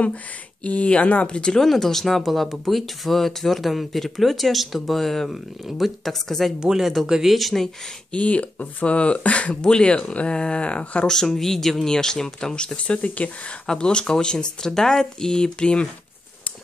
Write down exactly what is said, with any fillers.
И она определенно должна была бы быть в твердом переплете, чтобы быть, так сказать, более долговечной и в более э, хорошем виде внешнем, потому что все-таки обложка очень страдает, и при